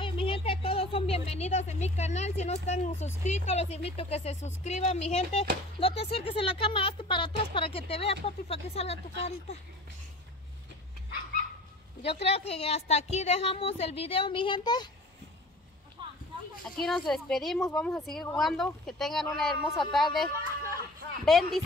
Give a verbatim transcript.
Mi gente, todos son bienvenidos en mi canal. Si no están suscritos, los invito a que se suscriban. Mi gente, no te acerques en la cama, hazte para atrás para que te vea, papi, para que salga tu carita. Yo creo que hasta aquí dejamos el video, mi gente. Aquí nos despedimos, vamos a seguir jugando. Que tengan una hermosa tarde. Bendiciones.